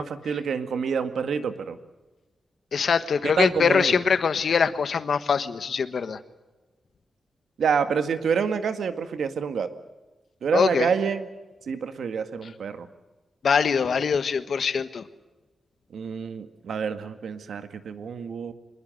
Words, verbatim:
factible que den comida a un perrito, pero... Exacto, creo que el perro como... siempre consigue las cosas más fáciles, eso sí es verdad. Ya, pero si estuviera en una casa yo preferiría ser un gato. Si estuviera okay. en la calle, sí preferiría ser un perro. Válido, válido, cien por ciento. Mm, a ver, déjame pensar, ¿qué te pongo?